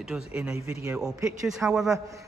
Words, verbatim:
it does in a video or pictures. However,